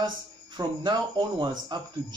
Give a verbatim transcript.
from now onwards up to